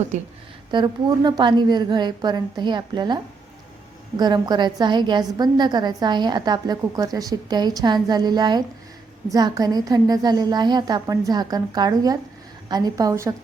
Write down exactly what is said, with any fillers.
होतील. तर पूर्ण पाणी विरघळेपर्यंत हे आपल्याला गरम करायचं आहे. गॅस बंद करायचा आहे. आता आपल्या कुकरच्या शिट्ट्याही छान झालेल्या आहेत. झाकणही थंड झालेलं आहे. आता आपण झाकण काढूयात आणि पाहू शकता